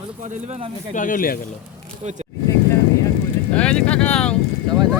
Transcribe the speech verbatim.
আগে লিয়া গেল ওই টাকা